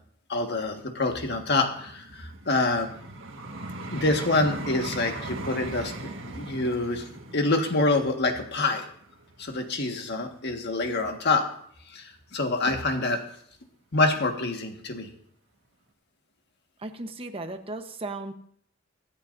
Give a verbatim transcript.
all the, the protein on top. Uh, this one is like you put it, the, you, it looks more of a, like a pie. So the cheese is, on, is a layer on top. So I find that much more pleasing to me. I can see that. That does sound